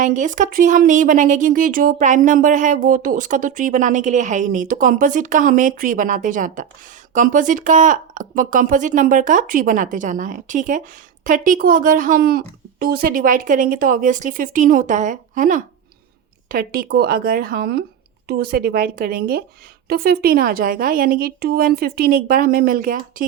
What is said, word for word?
बनाएंगे। इसका ट्री हम नहीं बनाएंगे क्योंकि जो प्राइम नंबर है वो तो उसका तो ट्री बनाने के लिए है ही नहीं, तो कंपोजिट का हमें ट्री बनाते जाता कंपोजिट का कंपोजिट नंबर का ट्री बनाते जाना है, ठीक है। थर्टी को अगर हम टू से डिवाइड करेंगे तो ऑब्वियसली फिफ्टीन होता है है ना। थर्टी को अगर हम टू से डिवाइड करेंगे तो फिफ्टीन आ जाएगा, यानी कि टू एंड फिफ्टीन एक बार हमें मिल गया, ठीक।